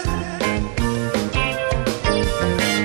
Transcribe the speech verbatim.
(no speech)